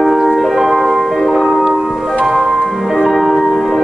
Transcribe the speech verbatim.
(no speech)